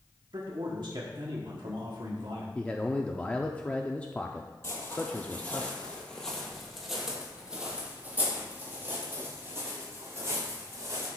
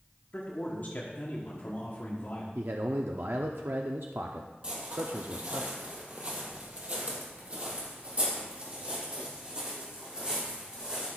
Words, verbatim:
Strict orders kept anyone from offering violet. He had only the violet thread in his pocket, such as was cut.